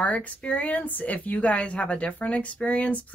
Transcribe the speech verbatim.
our experience. If you guys have a different experience,